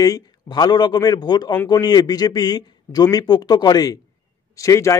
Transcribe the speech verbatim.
এই ভালো রকমের ভোট অঙ্ক নিয়ে বিজেপি জমি পোক্ত করে। সেই জায়গা